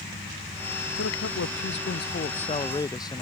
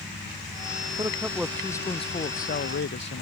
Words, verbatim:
Put a couple of teaspoons full of saleratus in